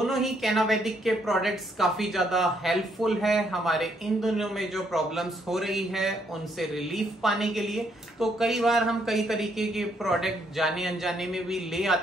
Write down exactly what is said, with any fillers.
दोनों ही कैनावैदिक के प्रोडक्ट्स काफी ज्यादा हेल्पफुल है हमारे इन दोनों में जो प्रॉब्लम्स हो रही है उनसे रिलीफ पाने के लिए। तो कई बार हम कई तरीके के प्रोडक्ट जाने अनजाने में भी ले आते